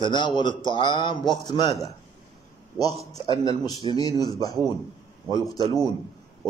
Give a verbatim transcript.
تناول الطعام وقت ماذا؟ وقت أن المسلمين يذبحون ويقتلون